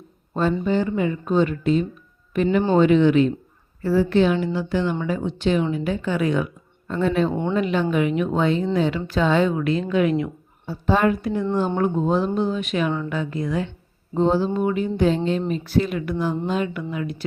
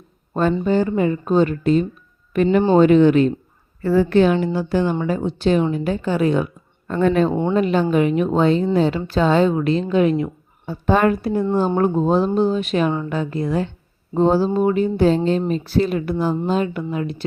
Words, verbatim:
വൻപയർ മെഴുക്ക് പുരട്ടിയും പിന്നെ മോരുകറിയും. ഇതൊക്കെയാണ് ഇന്നത്തെ നമ്മുടെ ഉച്ചയൂണിൻ്റെ കറികൾ. അങ്ങനെ ഊണെല്ലാം കഴിഞ്ഞു. വൈകുന്നേരം ചായ കുടിയും കഴിഞ്ഞു. അത്താഴത്തിന് ഇന്ന് നമ്മൾ ഗോതമ്പ് ദോശയാണ് ഉണ്ടാക്കിയത്. ഗോതമ്പ് പൊടിയും തേങ്ങയും മിക്സിയിലിട്ട് നന്നായിട്ടൊന്ന് അടിച്ചിട്ട്